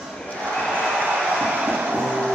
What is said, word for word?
(no speech)